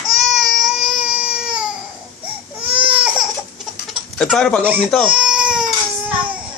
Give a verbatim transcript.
Eh, paano pag-off nito?